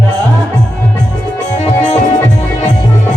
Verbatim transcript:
(no speech)